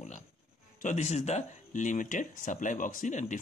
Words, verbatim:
formula. So this is the limited supply of oxygen and